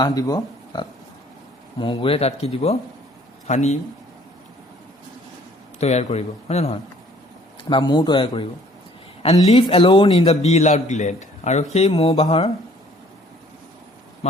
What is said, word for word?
ঘাঁহ দিব তাত মহবোৰে তাত কি দিব হানি তৈয়াৰ কৰিব হয়নে নহয় বা মৌ তৈয়াৰ কৰিব and live alone in the bee loved glade আৰু সেই মৌ বাহৰ